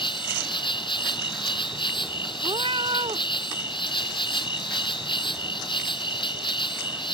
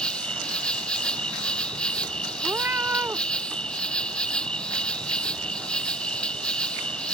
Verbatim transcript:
(no speech)